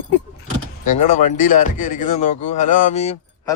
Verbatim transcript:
ഞങ്ങളുടെ വണ്ടിയിൽ ആരൊക്കെ ഇരിക്കുന്നത് നോക്കൂ. ഹലോ ആമി.